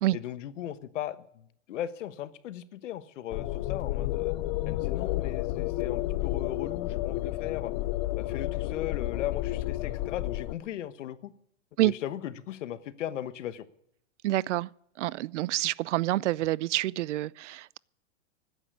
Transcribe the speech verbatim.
Et Oui. donc du coup, on s'est pas ouais si, on s'est un petit peu disputés, hein, sur, heu, sur ça en mode, heu, elle me disait: «Non mais c'est c'est un petit peu re relou, j'ai pas envie de le faire, heu, fais-le tout seul, heu, là moi je suis stressée» et cetera. Donc j'ai compris, hein, sur le coup. Mais je Oui. t'avoue que du coup, ça m'a fait perdre ma motivation. D'accord. Hein, donc si je comprends bien, tu avais l'habitude de